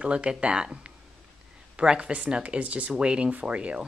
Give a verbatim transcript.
Look at that. Breakfast nook is just waiting for you.